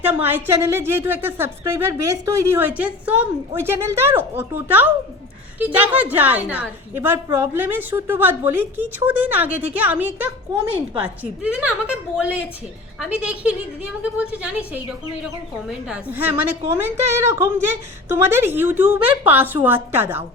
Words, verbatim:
একটা মায়ের চ্যানেলে যেহেতু একটা সাবস্ক্রাইবার বেস তৈরি হয়েছে, সো ওই চ্যানেলটা আর অতটাও দেখা যায় না। এবার প্রবলেমের সূত্রপাত বলি, কিছুদিন আগে থেকে আমি একটা কমেন্ট পাচ্ছি, দিদি না আমাকে বলেছে, আমি দেখিনি, দিদি আমাকে বলছে জানিস এইরকম এইরকম কমেন্ট আসছে। হ্যাঁ, মানে কমেন্টটা এরকম যে তোমাদের ইউটিউবের পাসওয়ার্ডটা দাও।